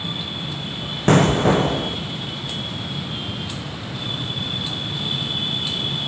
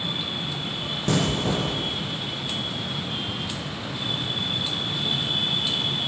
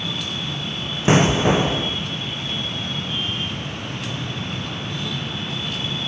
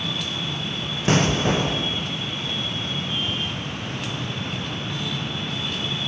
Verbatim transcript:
(no speech)